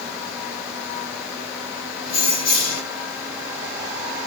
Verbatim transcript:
(no speech)